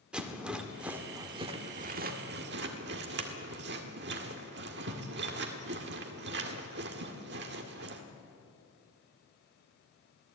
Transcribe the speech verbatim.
(no speech)